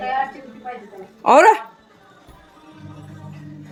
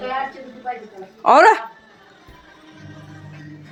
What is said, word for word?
और